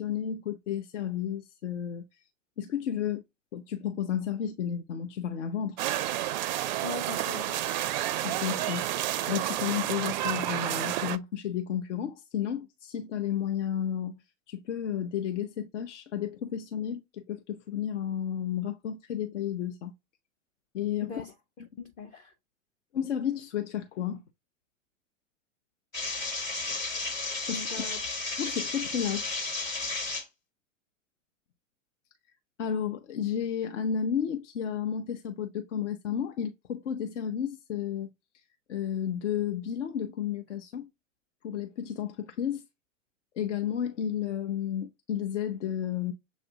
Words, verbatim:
Donner côté service, heu, est-ce que tu veux tu proposes un service, bien évidemment, tu vas rien vendre. OK, OK. Bah, tu commences déjà par, heu, te rapprocher des concurrents. Sinon, si tu as les moyens, tu peux, heu, déléguer ces tâches à des professionnels qui peuvent te fournir un rapport très détaillé de ça. Et heu, Bah, c'est ce que je compte faire. comme service, tu souhaites faire quoi? Parce que Bah, non, c'est très, très large. Alors, j'ai un ami qui a monté sa boîte de com récemment. Il propose des services, heu heu, de bilan de communication pour les petites entreprises. Également, ils, hem, ils aident, heu